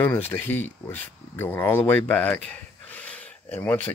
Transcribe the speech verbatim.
As the heat was going all the way back, and once it